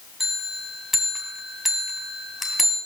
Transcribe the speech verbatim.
(no speech)